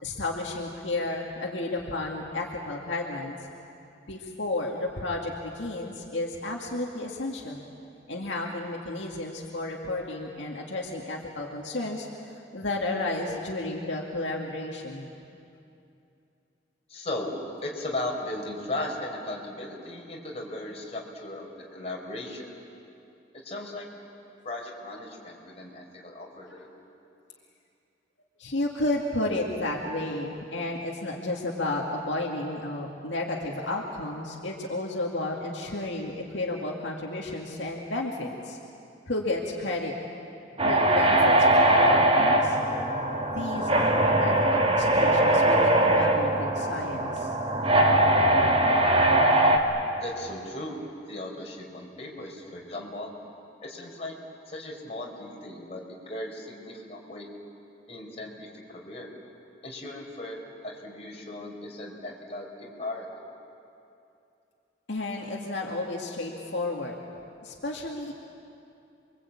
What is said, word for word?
establishing clear, agreed upon ethical guidelines before the project begins is absolutely essential, and having mechanisms for reporting and addressing ethical concerns that arise during the collaboration. So, it's about building trust and accountability into the very structure of the collaboration. It sounds like project management with an ethical overlay. You could put it that way, and it's not just about avoiding uh, negative outcomes, it's also about ensuring equitable contributions and benefits. Who gets credit when benefits accrue outcomes? These are ethical considerations within collaborative science. That's so true. The authorship on papers, for example, it seems like such a small detail, but it carries significant weight in scientific career. Ensuring fair attribution is an ethical imperative. And it's not always straightforward, especially